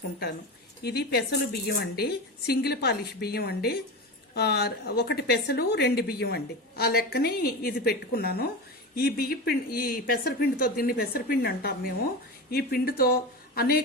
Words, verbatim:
ఉంటాను. ఇది పెసలు బియ్యం అండి, సింగిల్ పాలిష్ బియ్యం అండి. ఒకటి పెసలు రెండు బియ్యం అండి, ఆ లెక్కని ఇది పెట్టుకున్నాను. ఈ బియ్య పిండి, ఈ పెసరపిండితో, దీన్ని పెసరపిండి అంటాం మేము. ఈ పిండితో అనేక